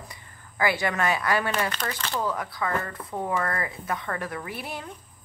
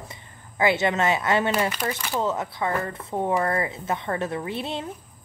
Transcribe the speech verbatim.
All right, Gemini, I'm going to first pull a card for the heart of the reading.